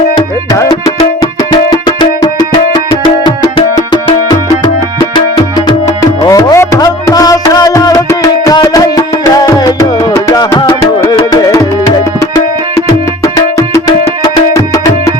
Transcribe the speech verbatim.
(no speech)